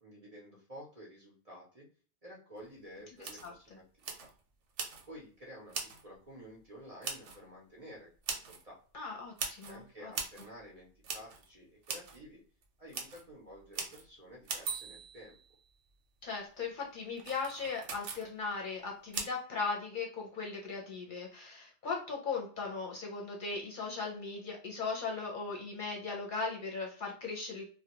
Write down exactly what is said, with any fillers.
condividendo foto e risultati e raccogli idee per le prossime Interessante. attività. Poi crea una piccola community online per mantenere il contatto Ah, e ottimo, anche ottimo. alternare eventi pratici e creativi aiuta a coinvolgere persone diverse nel tempo. Certo, infatti mi piace alternare attività pratiche con quelle creative. Quanto contano, secondo te, i social media, i social o i media locali per far crescere il